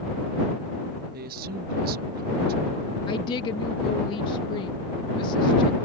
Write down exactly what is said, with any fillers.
They assumed this would come to. I dig a new gold leaf spring. Missus J